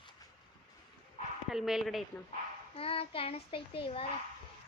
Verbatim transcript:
ಅಲ್ಲಿ ಮೇಲ್ಗಡೆ ಐತೆ ನಾವು. ಹಾಂ ಕಾಣಿಸ್ತೈತೆ ಇವಾಗ.